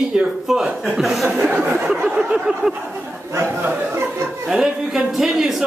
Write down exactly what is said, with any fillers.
your foot. And if you continue so